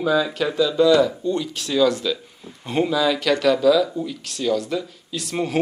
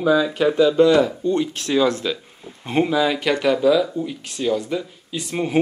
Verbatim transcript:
Huma kataba, u ikkisi yozdi. Huma kataba, u ikkisi yozdi. Ismuhu